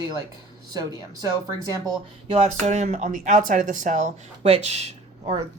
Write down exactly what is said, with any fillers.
like sodium. So for example, you'll have sodium on the outside of the cell, which, or